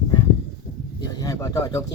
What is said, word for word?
เดี๋ยวให้บ่าวจ้อยจบ